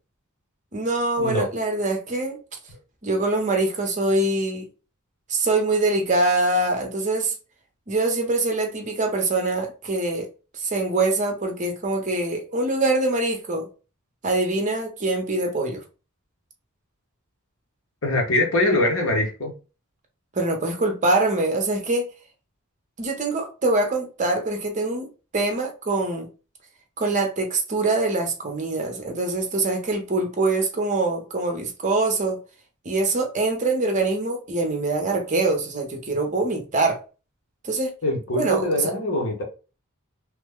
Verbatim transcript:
No, ¿O bueno, no? la verdad es que yo con los mariscos soy, soy muy delicada. Entonces, yo siempre soy la típica persona que se engüesa porque es como que un lugar de marisco. Adivina quién pide pollo. O sea, pides pollo en lugares de marisco. Pero no puedes culparme. O sea, es que yo tengo, te voy a contar, pero es que tengo un tema con, con la textura de las comidas. Entonces, tú sabes que el pulpo es como, como viscoso y eso entra en mi organismo y a mí me dan arqueos. O sea, yo quiero vomitar. Entonces, El pulpo te bueno, o da ganas sea, de vomitar.